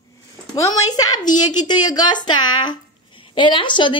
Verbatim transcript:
Mamãe sabia que tu ia gostar. Ele achou